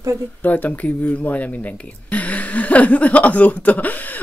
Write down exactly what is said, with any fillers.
Pedig. Rajtam kívül majdnem mindenki. Azóta